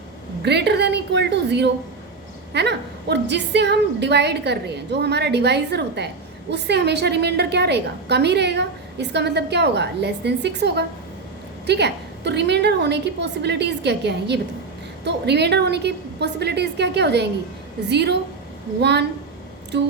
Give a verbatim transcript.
Greater than equal to zero, है ना। और जिससे हम डिवाइड कर रहे हैं, जो हमारा डिवाइजर होता है, उससे हमेशा रिमाइंडर क्या रहेगा, कम ही रहेगा। इसका मतलब क्या होगा, लेस देन सिक्स होगा, ठीक है। तो रिमाइंडर होने की पॉसिबिलिटीज़ क्या क्या हैं ये बताओ। तो रिमाइंडर होने की पॉसिबिलिटीज़ क्या क्या हो जाएंगी, ज़ीरो, वन, टू,